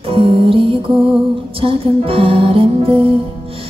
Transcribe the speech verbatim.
그리고 작은 바람들